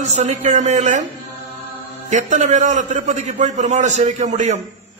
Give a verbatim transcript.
சனிக்கிழமையில எத்தனை பேரால திருப்பதிக்கு போய் பெருமாளை சேவிக்க முடியும்?